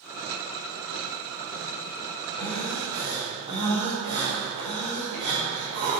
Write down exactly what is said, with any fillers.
(no speech)